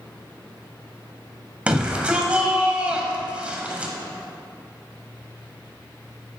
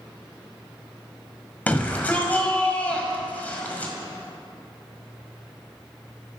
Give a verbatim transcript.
(no speech)